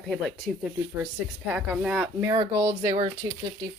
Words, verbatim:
paid like two fifty for a six pack on that. Marigolds, they were two fifty